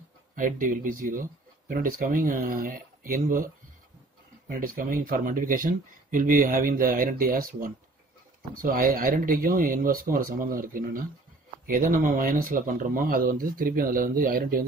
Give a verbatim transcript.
height d will be zero. When it is coming uh, inward, when it is coming for multiplication, we will be having the identity as one. So identity-க்கும் inverse-க்கும் ஒரு சம்பந்தம் இருக்கு. என்னன்னா எதை நம்ம மைனஸ்ல பண்றோமோ அது வந்து திருப்பி அதுல வந்து ஐடென்டிட்டி